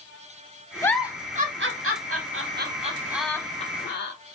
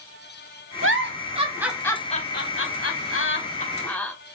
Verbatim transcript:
(no speech)